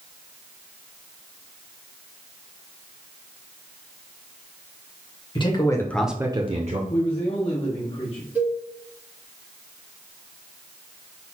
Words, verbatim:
You take away the prospect of the enjoyment. We were the only living creature.